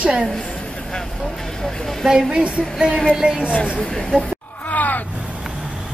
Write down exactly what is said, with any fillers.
They recently released the